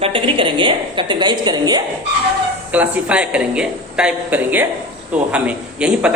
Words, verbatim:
category करेंगे, categorise करेंगे, classify करेंगे, टाइप करेंगे तो हमें यही पता